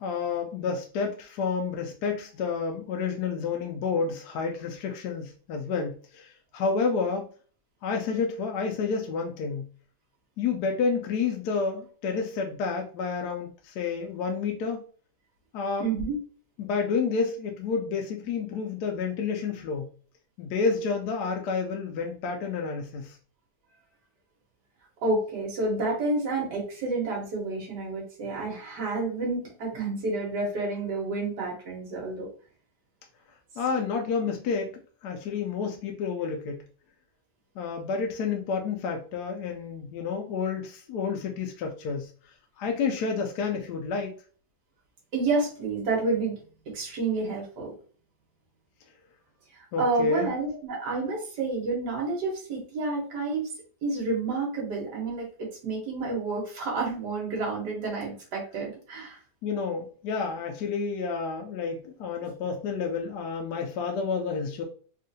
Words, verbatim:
Uh, the stepped form respects the original zoning board's height restrictions as well. However, I suggest I suggest one thing. You better increase the terrace setback by around say one meter. Um, Mhm. by doing this, it would basically improve the ventilation flow based on the archival vent pattern analysis. Okay, so that is an excellent observation, I would say. I haven't uh, considered referring the wind patterns, although. Ah, not your mistake. Actually, most people overlook it. Uh, but it's an important factor in you know old old city structures. I can share the scan if you would like. Yes, please, that would be extremely helpful. Uh, Okay. well, I must say, your knowledge of city archives is remarkable. I mean, like, it's making my work far more grounded than I expected. You know, yeah, actually, uh, like on a personal level, uh, my father was a historian.